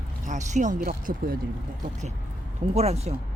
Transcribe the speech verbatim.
자, 수영 이렇게 보여드립니다. 이렇게 동그란 수영.